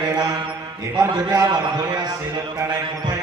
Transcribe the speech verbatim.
এবার যদি আবার ধরে আসছে লোকটা নাই কোথায়